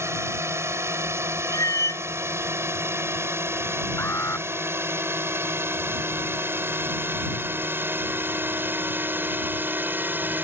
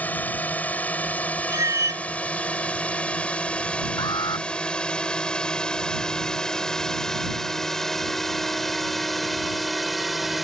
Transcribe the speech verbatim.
(no speech)